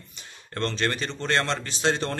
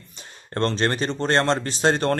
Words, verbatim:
এবং জ্যামিতির উপরে আমার বিস্তারিত